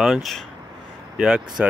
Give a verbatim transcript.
lunch jak sa